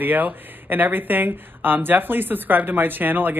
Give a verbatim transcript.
video and everything. Um, definitely subscribe to my channel. Again,